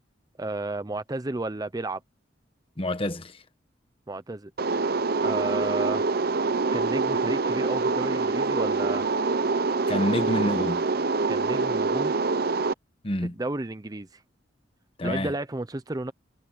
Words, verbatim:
آه معتزل ولا بيلعب؟ معتزل. معتزل. آه كان نجم فريق كبير قوي في الدوري الانجليزي ولا؟ كان نجم النجوم. كان نجم النجوم في امم الدوري الانجليزي. اللعيب ده تمام. لعب في مانشستر يونايتد.